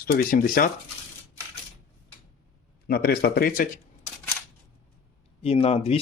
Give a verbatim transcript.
сто вісімдесят на триста тридцять і на двісті.